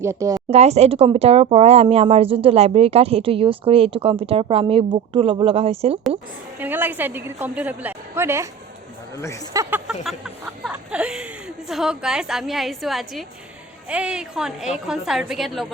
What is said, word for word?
ইয়াতে গাইস এইটো কম্পিউটাৰৰ পৰাই আমি আমাৰ যোনটো লাইব্ৰেৰী কাৰ্ড সেইটো ইউজ কৰি এইটো কম্পিউটাৰৰ পৰা আমি বুকটো ল'ব লগা হৈছিল কেনেকা লাগিছে ডিগ্ৰী কমপ্লিট হৈ পেলাই কৈ দে ভালে লাগিছে সো গাইস আমি আহিছো আজি এইখন এইখন সাৰ্টিফিকেট ল'ব